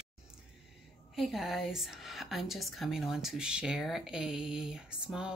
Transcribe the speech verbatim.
Hey guys, I'm just coming on to share a small